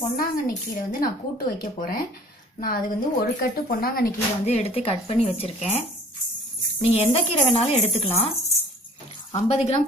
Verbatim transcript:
பொன்னாங்கண்ணி கீரை வந்து நான் கூட்டு வைக்க போகிறேன். நான் அது வந்து ஒரு கட்டு பொன்னாங்கண்ணி கீரை வந்து எடுத்து கட் பண்ணி வச்சுருக்கேன். நீங்கள் எந்த கீரை வேணாலும் எடுத்துக்கலாம். ஐம்பது கிராம்